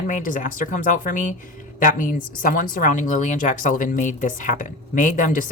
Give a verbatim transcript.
man-made disaster comes out for me, that means someone surrounding Lily and Jack Sullivan made this happen, made them disappear.